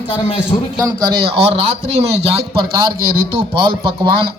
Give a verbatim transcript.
कर में सूर्यग्रहण करे और रात्रि में जाग प्रकार के ऋतु फल पकवान